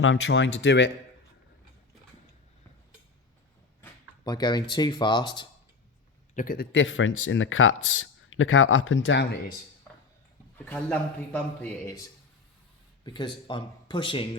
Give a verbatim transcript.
I'm trying to do it by going too fast. Look at the difference in the cuts. Look how up and down it is. Look how lumpy bumpy it is. Because I'm pushing